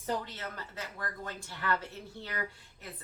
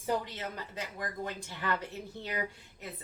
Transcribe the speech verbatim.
sodium that we're going to have in here is